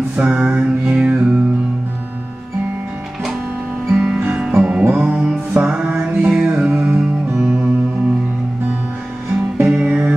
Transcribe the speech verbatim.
find you. I won't find you.